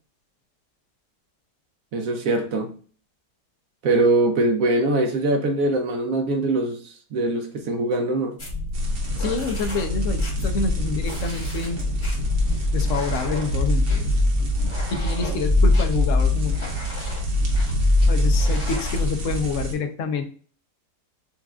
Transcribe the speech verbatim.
Eso es cierto. Pero pues bueno, eso ya depende de las manos más bien de los, de los que estén jugando, ¿no? Sí, muchas veces hay situaciones que son directamente desfavorables en todo sentido. Y que ni siquiera es culpa del jugador como tal. A veces hay picks que no se pueden jugar directamente.